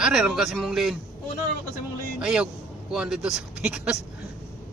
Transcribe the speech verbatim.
Ari ram kasi mong lin. Oo, naman kasi mong lin. Ayaw kuhan dito sa pikas.